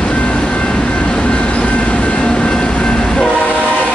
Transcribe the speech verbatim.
(no speech)